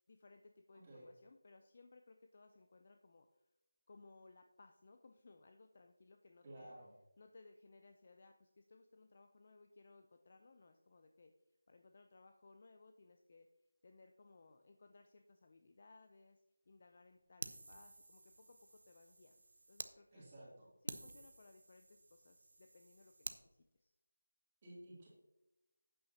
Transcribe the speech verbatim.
diferente tipo de Ok. información, pero siempre creo que todas encuentran como como la paz, ¿no? Como algo tranquilo que no te Claro. no te de genere ansiedad de, ah, pues que estoy buscando un trabajo nuevo y quiero encontrarlo. No, es como de que para encontrar un trabajo nuevo tienes que tener como encontrar ciertas habilidades, indagar en tal espacio, como que poco a poco te van guiando. Entonces creo que Exacto. sí, funciona para diferentes cosas, dependiendo de lo que necesites. ¿Y, y qué